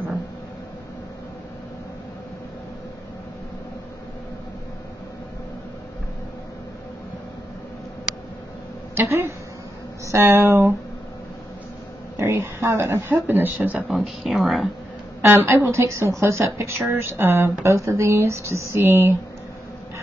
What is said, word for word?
Okay, so there you have it. I'm hoping this shows up on camera. Um, I will take some close-up pictures of both of these to see